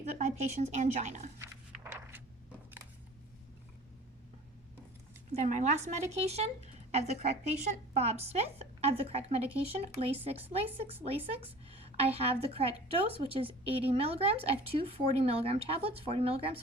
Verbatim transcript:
Is it my patient's angina? Then my last medication, I have the correct patient, Bob Smith. I have the correct medication, Lasix, Lasix, Lasix. I have the correct dose, which is eighty milligrams. I have two forty milligram tablets, forty milligrams,